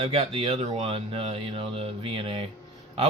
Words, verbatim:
I've got the other one, uh, you know, the V N A. I